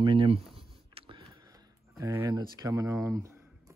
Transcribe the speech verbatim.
Aluminium, and it's coming on